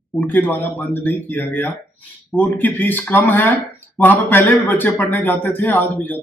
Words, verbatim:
उनके द्वारा बंद नहीं किया गया। वो उनकी फीस कम है, वहां पे पहले भी बच्चे पढ़ने जाते थे, आज भी जाते